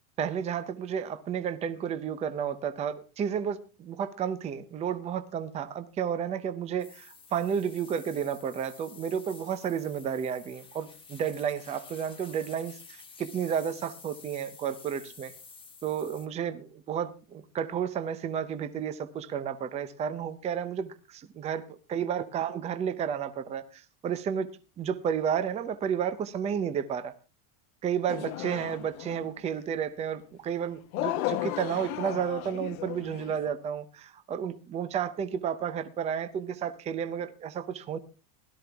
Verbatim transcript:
पहले जहाँ तक मुझे अपने कंटेंट को रिव्यू करना होता था, चीज़ें बस बहुत कम थी, लोड बहुत कम था। अब क्या हो रहा है ना कि अब मुझे फाइनल रिव्यू करके देना पड़ रहा है, तो मेरे ऊपर बहुत सारी ज़िम्मेदारियाँ आ गई हैं और डेडलाइन्स आप तो जानते हो डेडलाइन्स कितनी ज़्यादा सख्त होती हैं कॉर्पोरेट्स में। तो मुझे बहुत कठोर समय सीमा के भीतर ये सब कुछ करना पड़ रहा है। इस कारण हो क्या रहा है मुझे स घर कई बार काम घर लेकर आना पड़ रहा है और इससे मैं जो परिवार है ना, मैं परिवार को समय ही नहीं दे पा रहा। कई बार बच्चे हैं बच्चे हैं वो खेलते रहते हैं और कई बार जो चूँकि तनाव इतना ज़्यादा होता है मैं उन पर भी झुँझला जाता हूँ और उन वो चाहते हैं कि पापा घर पर आएँ तो उनके साथ खेलें मगर ऐसा कुछ हो